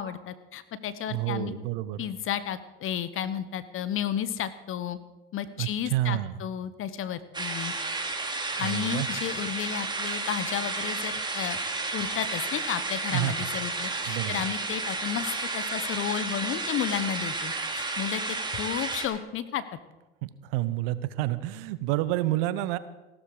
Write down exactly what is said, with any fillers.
आवडतात. मग त्याच्यावरती आम्ही हो, बरोबर. पिझ्झा टाकते काय म्हणतात मेयोनीज टाकतो, मग चीज अच्छा. टाकतो त्याच्यावरती अरे आणि वाह! जे उरलेले आपले भाज्या वगैरे जर अ, उरतातच नाही का आपल्या हां, घरामध्ये हां. जर उरले, तर बरोबर. आम्ही ते टाकून मस्त त्याचा असं रोल बनवून ते मुलांना देतो. मुलं ते खूप शौकने खातात. हां, मुलं तर खाणं बरोबर आहे. मुलांना ना